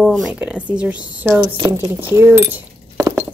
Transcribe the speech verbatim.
Oh my goodness, these are so stinking cute.